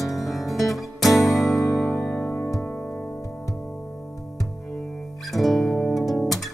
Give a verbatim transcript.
(no speech)